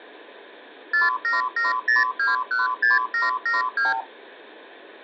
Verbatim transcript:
(no speech)